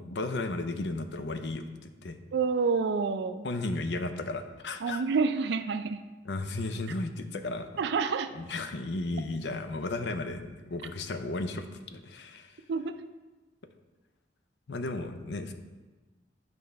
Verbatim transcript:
バタフライまでできるようになったら終わりでいいよって言って、おー。本人が嫌がったから、はいはいはい。あ、水泳しんどいって言ってたから、いい、いい、いいじゃん、もうバタフライまで合格したら終わりにしろって言って。まあでもね、